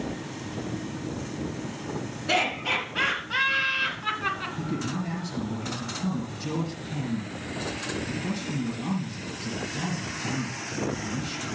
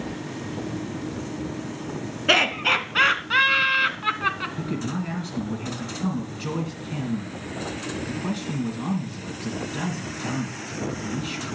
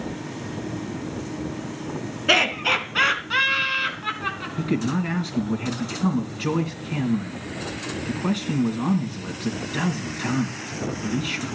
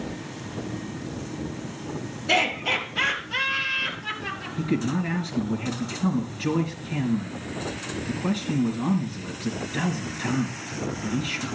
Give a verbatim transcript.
He could not ask him what had become of Joyce Cameron. The question was on his lips a dozen times, but he shrugged.